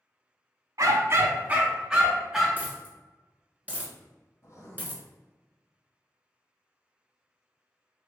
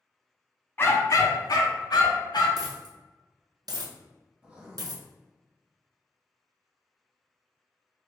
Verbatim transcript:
(no speech)